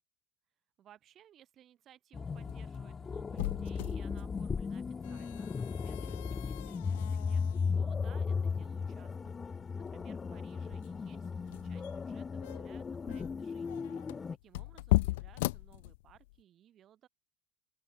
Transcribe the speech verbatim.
Вообще, если инициативу поддерживает много людей и она оформлена официально, например, через петиции, то да, это делают часто. Например, в Париже и Хельсинки часть бюджета выделяют на проекты жителей. Таким образом появляются новые парки и велодорожки.